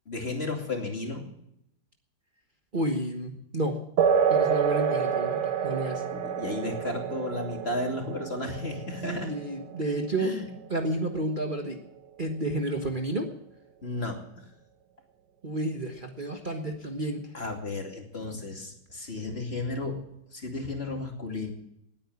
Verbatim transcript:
de género femenino. Uy, no. Pero es una buena buena pregunta. No lo es. Y ahí descarto la mitad de los personajes. Sí, de hecho, la misma pregunta para ti. ¿Es de género femenino? No. Uy, descarté bastantes también. A ver, entonces, si es de género, si es de género masculino.